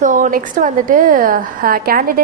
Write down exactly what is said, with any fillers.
so next வந்துட்டு candidate